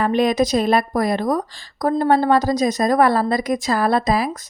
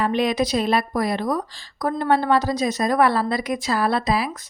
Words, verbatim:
Family అయితే చేయలేకపోయారు. కొన్ని మంది మాత్రం చేశారు. వాళ్ళందరికీ చాలా థ్యాంక్స్.